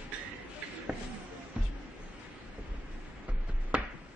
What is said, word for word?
(no speech)